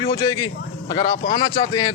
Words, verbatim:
हो जाएगी। अगर आप आना चाहते हैं